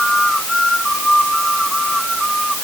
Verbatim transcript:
(no speech)